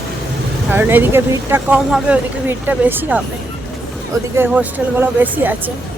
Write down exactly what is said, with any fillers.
কারণ এদিকে ভিড়টা কম হবে, ওদিকে ভিড়টা বেশি হবে, ওদিকে হোস্টেলগুলো বেশি আছে।